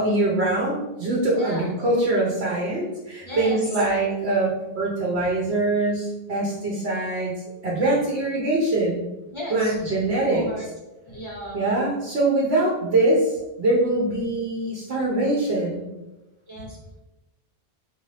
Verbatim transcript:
year round due to Yeah. agricultural science. Things Yes. like uh, fertilizers, pesticides, advanced irrigation, plant Yes. Of genetics. course. Yeah. Yeah. So without this, there will be starvation. Yes.